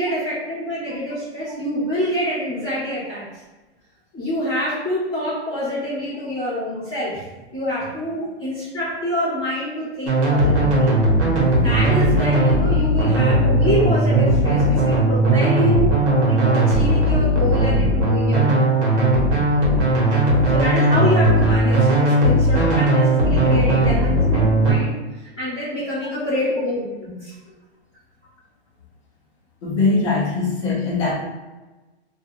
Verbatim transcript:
get affected by negative stress, you will get anxiety attacks. You have to talk positively to your own self. You have to instruct your mind to think positively. That is when you know you will have only positive stress which will propel you into achieving your goal and into doing your work. So that is how you have to manage stress instead of unnecessarily creating demons in your mind and then becoming a great woman. Very rightly said, and that